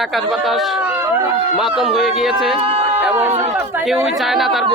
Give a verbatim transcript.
আকাশ বাতাস মাতম হয়ে গিয়েছে এবং কেউই চায় না তার